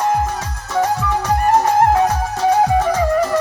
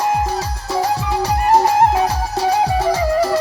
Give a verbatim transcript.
(no speech)